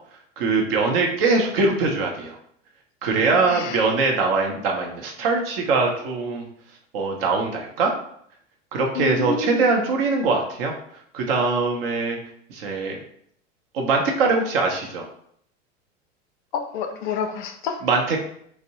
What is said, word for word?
그 면을 계속 괴롭혀줘야 돼요. 그래야 면에 나와 남아있는 스타치가 좀 어, 나온달까? 그렇게 해서 최대한 졸이는 것 같아요. 그 다음에 이제 어, 만테카레 혹시 아시죠? 어, 뭐, 뭐라고 하셨죠? 만테